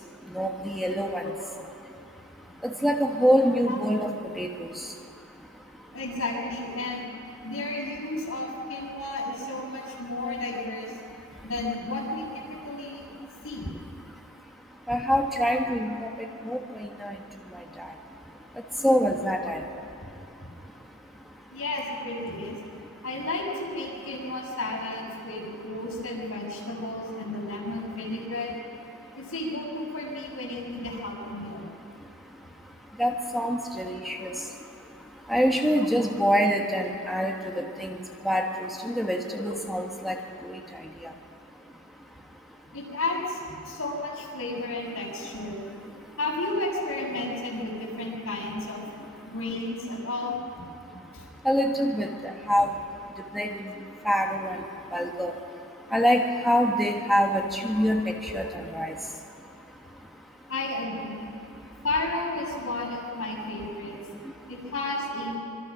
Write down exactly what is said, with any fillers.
not the yellow ones. It's like a whole new world of potatoes. Exactly. And their use of quinoa is so much more diverse than what we typically see. I have tried to incorporate more quinoa into my diet. It's so versatile. Yes, it really is. I like to make quinoa salads with roasted vegetables and the lemon vinaigrette. It's a go-to for me when I need a healthy meal. That sounds delicious. I usually just boil it and add it to the things, but roasting the vegetables sounds like a great idea. It adds so much flavor and texture. Have you experimented with different kinds of grains at all? A little bit have dipped in farro and bulgur. I like how they have a chewier texture than rice. I agree. Farro is one of my favorites. It has a